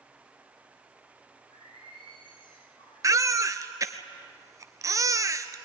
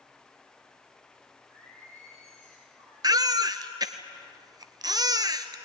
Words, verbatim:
(no speech)